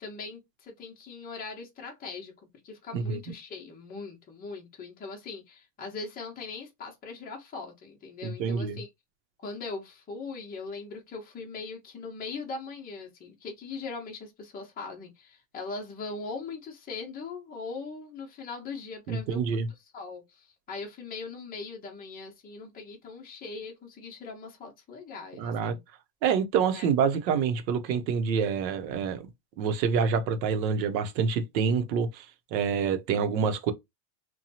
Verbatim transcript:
também você tem que ir em horário estratégico, porque fica Uhum. muito cheio, muito, muito. Então, assim, às vezes você não tem nem espaço pra tirar foto, entendeu? Então, Entendi. assim, quando eu fui, eu lembro que eu fui meio que no meio da manhã, assim, porque o que que geralmente as pessoas fazem? Elas vão ou muito cedo ou no final do dia pra ver o pôr Entendi. do sol. Aí eu fui meio no meio da manhã, assim, e não peguei tão cheia e consegui tirar umas fotos legais, Caraca. assim. É, então, assim, É. basicamente, pelo que eu entendi, é, é, você viajar para Tailândia é bastante templo, é, tem algumas coisas.